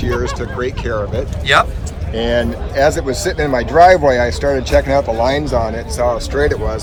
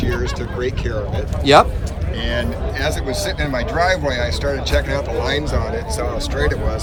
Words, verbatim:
years, took great care of it. Yep. And as it was sitting in my driveway, I started checking out the lines on it, saw how straight it was.